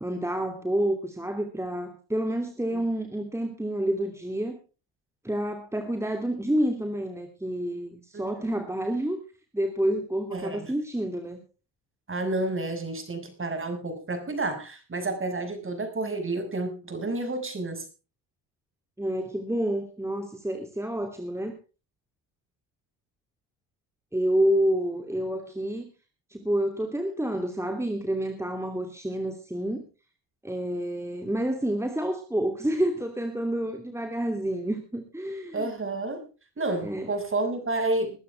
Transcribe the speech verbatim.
andar um pouco, sabe, pra pelo menos ter um um tempinho ali do dia pra pra cuidar do de mim também, né, que só Uhum. trabalho, depois o corpo acaba É. sentindo, né. Ah, não, né, a gente tem que parar um pouco para cuidar. Mas apesar de toda a correria, eu tenho toda a minha rotina, assim. É, que bom. Nossa, isso é isso é ótimo, né. Eu eu aqui, tipo, eu tô tentando, sabe, incrementar uma rotina, assim, eh, mas assim, vai ser aos poucos. Tô tentando devagarzinho. Aham. Não, É. conforme vai